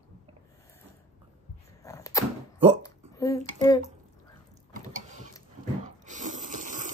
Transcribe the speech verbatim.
Oh.